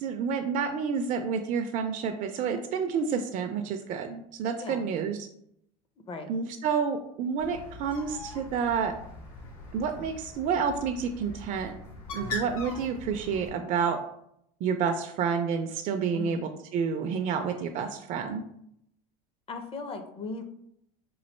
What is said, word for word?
So when that means that with your friendship, so it's been consistent, which is good. So that's good Yeah, news. right. So when it comes to that, what makes what else makes you content? Like, What what do you appreciate about your best friend and still being able Mhm. to hang out with your best friend? I feel like we